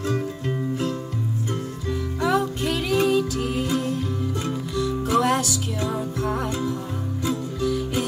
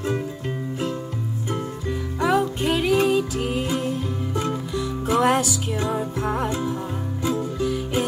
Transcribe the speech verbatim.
Oh, Katie dear, go ask your papa.